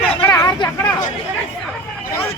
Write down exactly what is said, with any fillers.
అక్కడ